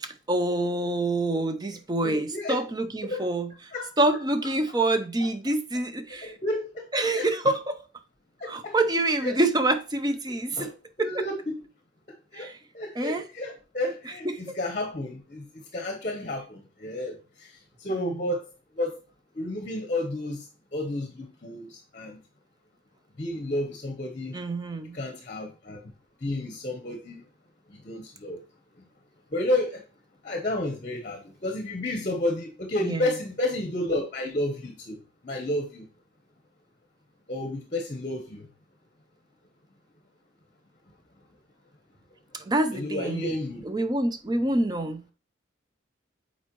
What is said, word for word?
Oh, this boy, stop looking for, stop looking for the this. Is, what do you mean with these some activities? Eh? It can happen. It, it can actually happen. Yeah. So, but but removing all those all those loopholes and being in love with somebody you Mm-hmm. can't have and being with somebody you don't love. But you know, ah, that one is very hard because if you be with somebody, okay, the Yeah. person the person you don't love might love you too, might love you, or will the person love you? That's the Hello, are you thing. hearing me? We won't. We won't know.